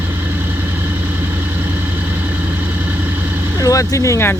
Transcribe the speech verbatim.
ไม่รู้ว่าที่นี่งาน